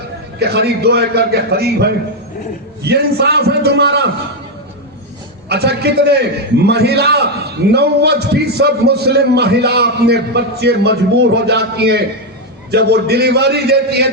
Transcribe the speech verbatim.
कि करीब दो एकड़ के करीब है, ये इंसाफ है तुम्हारा? अच्छा, कितने महिला नब्बे फीसद मुस्लिम महिला अपने बच्चे मजबूर हो जाती हैं जब वो डिलीवरी देती है